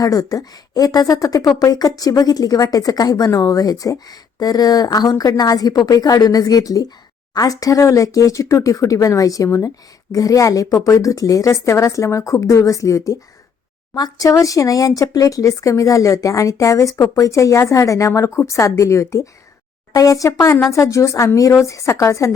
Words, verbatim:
झाड होतं. येता जाता ते पपई कच्ची बघितली की वाटायचं काही बनवावं व्हायचे, तर आहोंकडनं आज ही पपई काढूनच घेतली. आज ठरवलं की याची तुटी फुटी बनवायची म्हणून. घरी आले, पपई धुतले. रस्त्यावर असल्यामुळे खूप धूळ बसली होती. मागच्या वर्षी ना यांच्या प्लेटलेट्स कमी झाल्या होत्या आणि त्यावेळेस पपईच्या या झाडाने आम्हाला खूप साथ दिली होती. आता याच्या पानाचा ज्यूस आम्ही रोज सकाळ संध्याकाळ